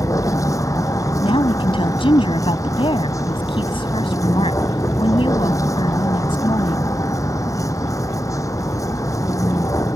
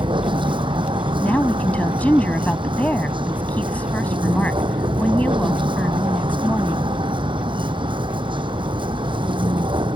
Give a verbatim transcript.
Now we can tell Ginger about the bear, was Keith's first remark when he awoke early next morning.